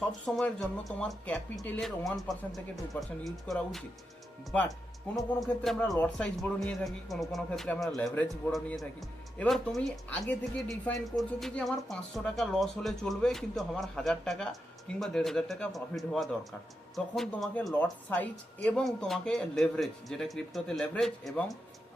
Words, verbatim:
সব সময়ের জন্য তোমার ক্যাপিটালের ওয়ান পার্সেন্ট থেকে টু পার্সেন্ট ইউজ করা উচিত। বাট কোনো কোনো ক্ষেত্রে আমরা লট সাইজ বড় নিয়ে থাকি, কোনো কোনো ক্ষেত্রে আমরা লেভারেজ বড় নিয়ে থাকি। এবার তুমি আগে থেকে ডিফাইন করছো কি যে আমার পাঁচশো টাকা লস হলে চলবে, কিন্তু আমার হাজার টাকা কিংবা দেড় হাজার টাকা প্রফিট হওয়া দরকার। তখন তোমাকে লট সাইজ এবং তোমাকে লেভারেজ, যেটা ক্রিপ্টোতে লেভারেজ এবং